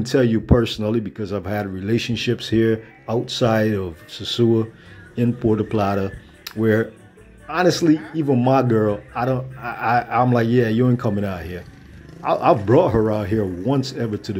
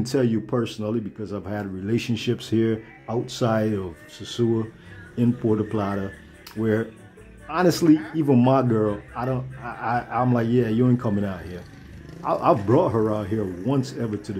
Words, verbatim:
tell you personally because I've had relationships here outside of Sosua in Puerto Plata where honestly even my girl I don't I, I I'm like, yeah, you ain't coming out here. I, I've brought her out here once ever to the